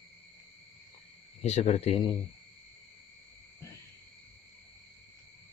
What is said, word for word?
Ini seperti ini.